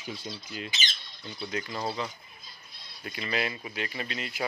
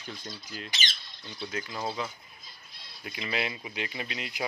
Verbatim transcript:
मुश्किल से इनकी इनको देखना होगा, लेकिन मैं इनको देखने भी नहीं चाहता।